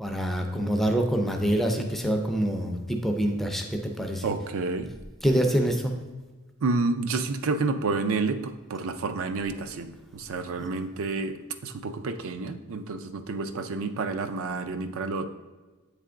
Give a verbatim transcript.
para acomodarlo con madera, así que se va como tipo vintage. ¿Qué te parece? Ok. ¿Qué de hacen eso? Mm, yo sí creo que no puedo en L por, por la forma de mi habitación. O sea, realmente es un poco pequeña, entonces no tengo espacio ni para el armario, ni para lo